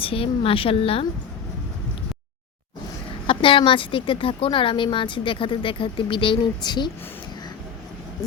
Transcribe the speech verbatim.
আছে মাশাআল্লাহ। আপনারা মাছ দেখতে থাকুন আর আমি মাছ দেখাতে দেখাতে বিদায় নিচ্ছি।